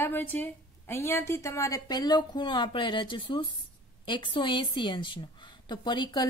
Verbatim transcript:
बराबर छे। अहींयाथी तमारे पहलो खूणो आपणे रचीशुं एक सौ एसी अंश नो। तो परिकल